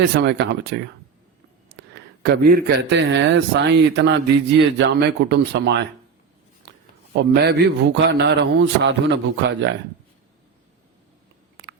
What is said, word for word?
समय कहां बचेगा। कबीर कहते हैं साईं इतना दीजिए जामे कुटुंब समाए, और मैं भी भूखा न रहूं साधु न भूखा जाए।